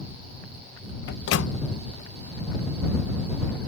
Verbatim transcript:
(no speech)